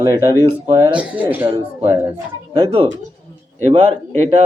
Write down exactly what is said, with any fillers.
তাহলে এটারও স্কয়ার আছে এটারও স্কয়ার আছে তাই তো এবার এটা